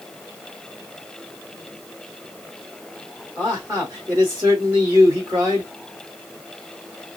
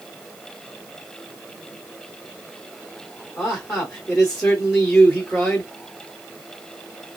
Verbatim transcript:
"Aha! It is certainly you," he cried.